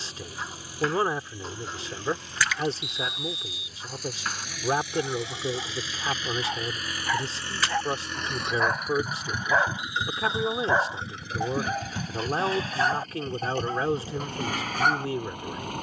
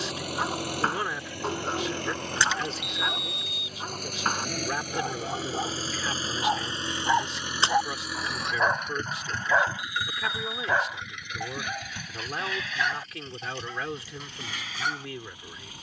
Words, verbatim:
Well, one afternoon in December, as he sat moping in his office, wrapped in a locker with a cap on his head and his feet thrust through a pair of furred slippers, a cabriolet stopped at the door, and a loud knocking without aroused him from his gloomy reverie.